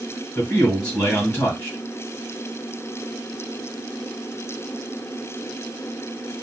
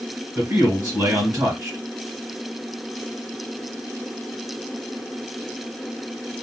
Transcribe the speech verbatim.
The fields lay untouched.